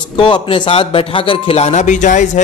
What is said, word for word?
उसको अपने साथ बैठाकर खिलाना भी जायज़ है।